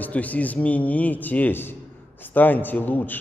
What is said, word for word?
То есть изменитесь, станьте лучше.